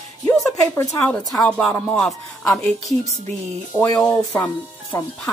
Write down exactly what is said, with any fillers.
Use a paper towel to towel bottom off. Um, it keeps the oil from, from